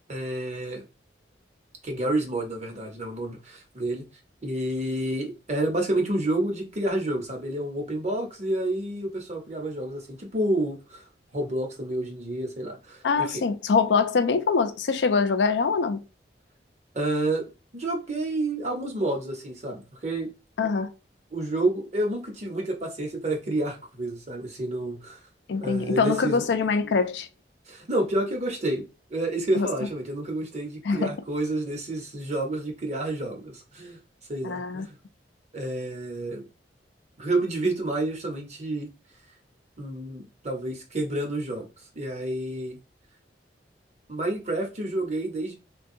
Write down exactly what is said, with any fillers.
é, que é Garry's Mod, na verdade, né, o nome dele. E era basicamente um jogo de criar jogos, sabe? Ele é um open box e aí o pessoal criava jogos assim, tipo Roblox também hoje em dia, sei lá. Ah, Enfim. sim. Esse Roblox é bem famoso. Você chegou a jogar já ou não? Ah, joguei alguns modos assim, sabe? Porque Aham, o jogo, eu nunca tive muita paciência para criar coisas, sabe? Assim, no, entendi. ah, Então nunca desses... gostou de Minecraft? Não, pior que eu gostei. É isso que eu ia falar, Gostou? justamente. Eu nunca gostei de criar coisas desses jogos, de criar jogos. Sei lá. Ah, É, porque eu me divirto mais justamente, hum, talvez, quebrando jogos. E aí, Minecraft eu joguei desde